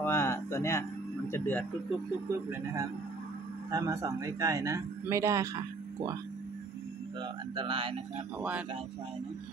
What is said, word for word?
ราะว่าตัวเนี้ยมันจะเดือดปุ๊บปุ๊บปุ๊บปุ๊บเลยนะครับถ้ามาส่องใกล้ๆนะไม่ได้ค่ะกลัวก็อันตรายนะครับเพราะว่าการไฟนะ